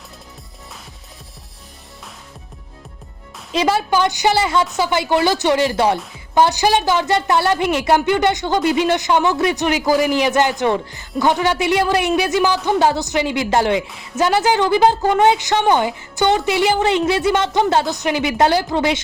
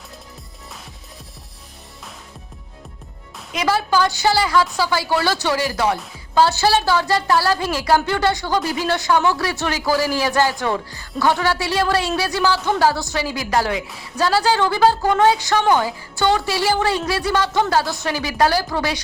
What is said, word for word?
এবার পাঠশালায় হাত সাফাই করলো চোরের দল। পাঠশালার দরজার তালা ভেঙে কম্পিউটার সহ বিভিন্ন সামগ্রী চুরি করে নিয়ে যায় চোর। ঘটনা তেলিয়ামুড়া ইংরেজি মাধ্যম দ্বাদশ শ্রেণী বিদ্যালয়ে। জানা যায় রবিবার কোনো এক সময় চোর তেলিয়ামুড়া ইংরেজি মাধ্যম দ্বাদশ শ্রেণী বিদ্যালয়ে প্রবেশ